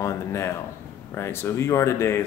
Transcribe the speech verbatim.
on the now, right? So who you are today is